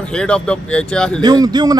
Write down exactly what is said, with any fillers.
head of the याच्या देऊंग देऊंग